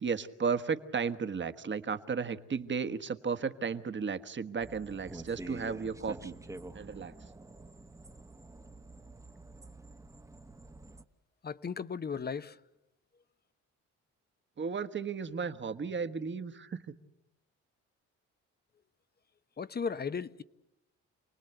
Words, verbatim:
Yes, perfect time to relax. Like after a hectic day, it's a perfect time to relax. Sit back and relax, with just to the have your coffee extension cable. and relax. Or think about your life. Overthinking is my hobby, I believe. What's your ideal